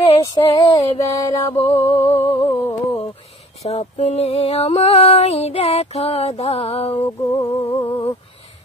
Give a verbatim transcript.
এসে বেড়াবো, স্বপ্নে আমায় দেখা দাও গো।